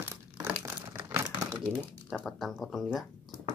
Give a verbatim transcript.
kayak gini, kita potong-potong juga.